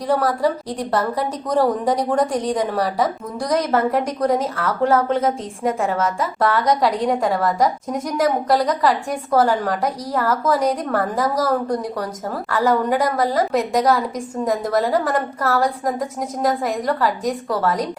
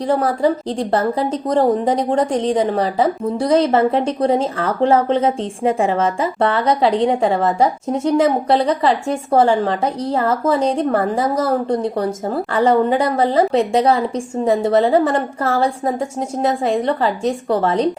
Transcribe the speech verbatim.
లో మాత్రం ఇది బంకంటి కూర ఉందని కూడా తెలియదన్నమాట. ముందుగా ఈ బంకంటి కూరని ఆకులాకులుగా తీసిన తర్వాత బాగా కడిగిన తర్వాత చిన్న చిన్న ముక్కలుగా కట్ చేసుకోవాలన్నమాట. ఈ ఆకు అనేది మందంగా ఉంటుంది కొంచెము, అలా ఉండడం వల్ల పెద్దగా అనిపిస్తుంది. అందువలన మనం కావలసినంత చిన్న చిన్న సైజు లో కట్ చేసుకోవాలి.